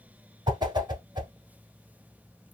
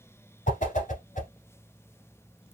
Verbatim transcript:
(no speech)